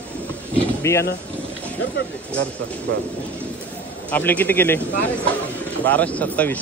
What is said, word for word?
बियाणं घरचं बरं. आपले किती केले? बाराशे सत्तावीस.